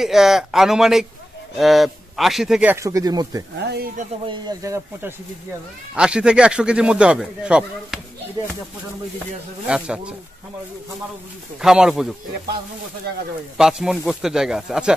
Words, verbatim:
আনুমানিক আশি থেকে একশো কেজির মধ্যে। হ্যাঁ, এটা তো ভাই এক জায়গায় পঁচাশি কেজি হবে, আশি থেকে একশো কেজির মধ্যে হবে সব। পঁচানব্বই কেজি আছে। আচ্ছা আচ্ছা, খামার উপযুক্ত, পাঁচ মন গোস্তের জায়গা আছে। আচ্ছা,